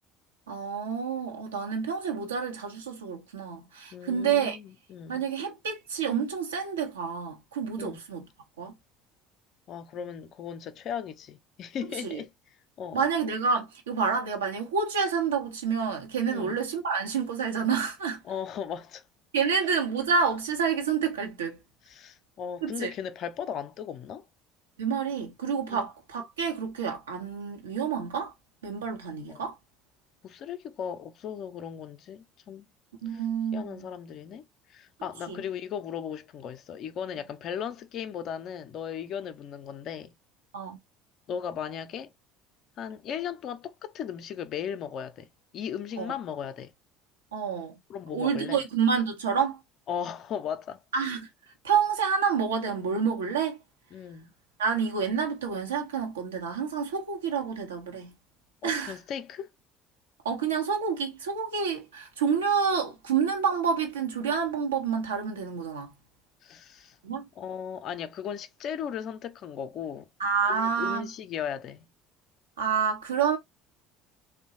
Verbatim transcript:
어, 어, 나는 평소에 모자를 자주 써서 그렇구나. 근데 음, 음, 만약에 햇빛이 엄청 센 데가 그 모자 음. 없으면 어떡할 거야? 아, 그러면 그건 진짜 최악이지. 그치? 어, 만약에 내가, 이거 봐라. 내가 만약에 호주에 산다고 치면 걔네는 음, 원래 신발 안 신고 살잖아. 어, 맞아. 걔네는 모자 없이 살기 선택할 듯. 어, 근데 그치? 걔네 발바닥 안 뜨겁나? 내 말이. 그리고 응. 밖, 밖에 그렇게 안 위험한가? 맨발로 어, 다니기가? 뭐 쓰레기가 없어서 그런 건지 참 음, 희한한 사람들이네. 아, 나 그치. 그리고 이거 물어보고 싶은 거 있어. 이거는 약간 밸런스 게임보다는 너의 의견을 묻는 건데, 어, 너가 만약에 한 일 년 동안 똑같은 음식을 매일 먹어야 돼. 이 어, 음식만 먹어야 돼. 어. 그럼 뭐 먹을래? 올드보이 군만두처럼? 어, 맞아. 평생 하나 먹어야 되면 뭘 먹을래? 음. 난 이거 옛날부터 그냥 생각해놓은 건데, 나 항상 소고기라고 대답을 해. 어, 그냥 스테이크? 어, 그냥 소고기. 소고기 종류, 굽는 방법이든 조리하는 방법만 다르면 되는 거잖아. 뭐? 어, 아니야. 그건 식재료를 선택한 거고, 음, 아, 음식이어야 돼. 아, 그럼